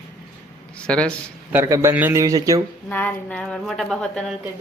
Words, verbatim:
સરસ. તાર કઈ બાન મહેંદી વિશે કેવું? ના રે ના, મારા મોટા બા હોતા નલતે